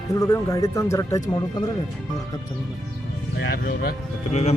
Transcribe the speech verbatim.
ಇದ್ರ ಗಾಡಿ ತಂದು ಜರ ಟಚ್ ಮಾಡ್ಬೇಕಂದ್ರೆ ಯಾರು